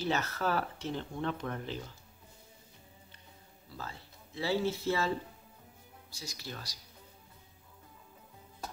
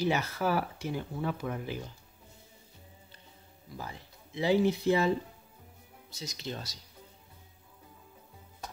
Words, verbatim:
y la ja tiene una por arriba. Vale, la inicial se escribe así.